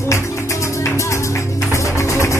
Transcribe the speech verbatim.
(no speech)